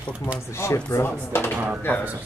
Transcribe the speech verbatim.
Pokemon the shit, bro. Uh, yeah.